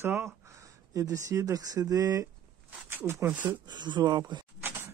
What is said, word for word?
ça et d'essayer d'accéder au pointeur. Je vous vois après.